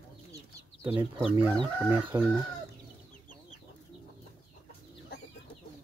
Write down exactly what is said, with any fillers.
ตัวนี้ผัวเมียนะผัวเมียครึ่งนะ